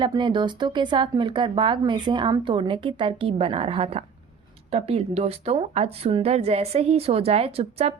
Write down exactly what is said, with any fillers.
अपने दोस्तों के साथ मिलकर बाग में से आम तोड़ने की तरकीब बना रहा था। कपिल, दोस्तों आज सुंदर जैसे ही सो जाए चुपचाप